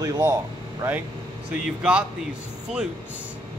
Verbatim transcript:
long, right? So you've got these flutes